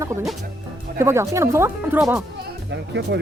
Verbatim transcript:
났거든요? 대박이야. 승현아 무서워? 한번 들어와봐. 나는 키가 커.